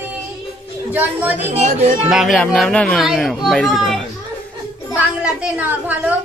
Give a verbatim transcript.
জন্মদিনে না আমি না না না বাইরে যেতে বাংলাতে না ভালো